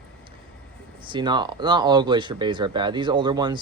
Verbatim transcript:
See, not not all glacier bays are bad. These older ones